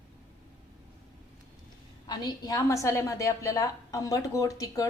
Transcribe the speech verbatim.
आणि ह्या मसाल्यामध्ये आपल्याला आंबट, गोड, तिखट